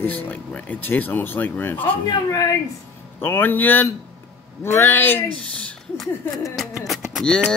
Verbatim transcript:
It's like it tastes almost like ranch. Onion rings. Onion rings. Yeah.